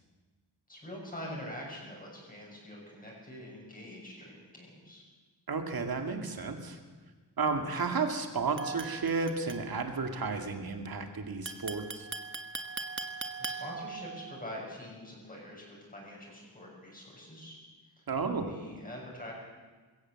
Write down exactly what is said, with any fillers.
It's real time interaction that lets fans feel connected and engaged during games. Okay, that makes sense. Um, how have sponsorships and advertising impacted esports? Well, sponsorships provide teams and players with financial support and resources. Oh, The advertising